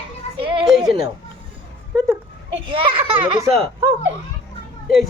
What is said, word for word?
এই যে নাও এই যে